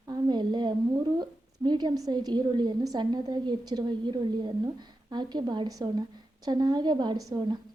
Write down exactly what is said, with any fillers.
ಆಮೇಲೆ ಮೂರು medium size ಈರುಳ್ಳಿಯನ್ನು ಸಣ್ಣದಾಗಿ ಹೆಚ್ಚಿರುವ ಈರುಳ್ಳಿಯನ್ನು ಹಾಕಿ ಬಾಡಿಸೋಣ, ಚೆನ್ನಾಗಿ ಬಾಡಿಸೋಣ.